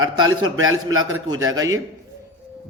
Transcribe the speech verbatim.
अड़तालीस और बयालीस मिलाकर के हो जाएगा ये